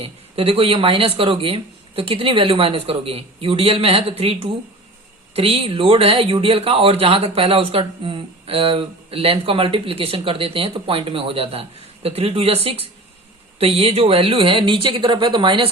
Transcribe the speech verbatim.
तो देखो ये माइनस करोगे तो कितनी वैल्यू माइनस करोगे, यूडीएल में है तो थ्री टू थ्री लोड है यूडीएल का, और जहां तक पहला उसका लेंथ का मल्टीप्लीकेशन कर देते हैं तो पॉइंट में हो जाता है, तो थ्री टू जा सिक्स। तो ये जो वैल्यू है नीचे की तरफ है तो माइनस